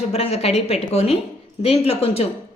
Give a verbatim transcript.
శుభ్రంగా కడిగి పెట్టుకొని దీంట్లో కొంచెం